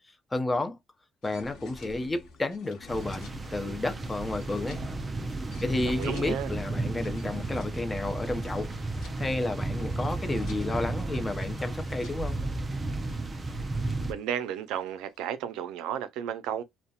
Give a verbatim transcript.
phân bón và nó cũng sẽ giúp tránh được sâu bệnh từ đất vào ngoài vườn ấy. Vậy thì Đồng không ý biết nha. là bạn đang định trồng cái loại cây nào ở trong chậu, hay là bạn có cái điều gì lo lắng khi mà bạn chăm sóc cây, đúng không? Mình đang định trồng hạt cải trong chậu nhỏ đặt trên ban công.